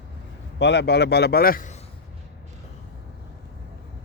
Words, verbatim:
Balik, balik, balik, balik.